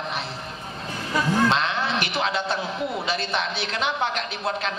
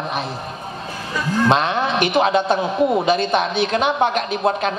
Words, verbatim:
Air. Ma, itu ada tengku dari tadi. Kenapa gak dibuatkan